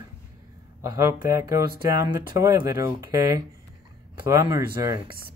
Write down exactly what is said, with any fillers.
I hope that goes down the toilet okay. Plumbers are expensive.